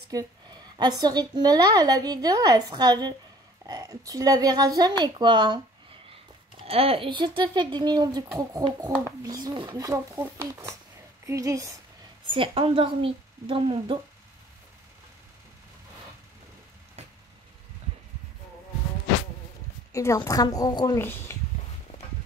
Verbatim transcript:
que à ce rythme-là, la vidéo, elle sera, euh, tu la verras jamais, quoi. Hein. Euh, je te fais des millions de gros, gros, gros bisous. J'en profite. Culus s'est endormi dans mon dos. Il est en train de ronronner.